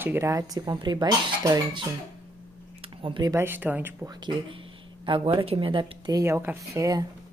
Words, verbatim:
grátis e comprei bastante. Comprei bastante, porque agora que eu me adaptei ao café,